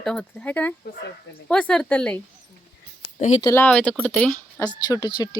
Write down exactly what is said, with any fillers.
होत आहे का नाही पसरत लई तर इथं लावायचं कुठंतरी असं छोटी छोटी